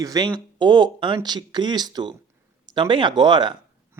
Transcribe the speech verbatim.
e vem o anticristo. Também agora,